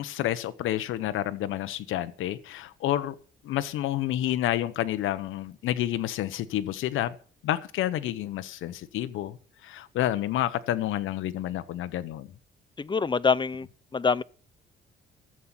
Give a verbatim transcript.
stress o pressure nararamdaman ng estudyante or mas ma humihina yung kanilang nagiging mas sensitibo sila. Bakit kaya nagiging mas sensitibo? Wala lang, may mga katanungan lang rin naman ako na gano'n. Siguro madaming madami